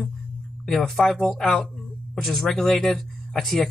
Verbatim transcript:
We have a five volt out, which is regulated, a T X